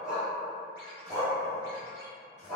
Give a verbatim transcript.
(no speech)